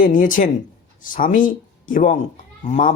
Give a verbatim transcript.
নিয়েছেন স্বামী এবং মা।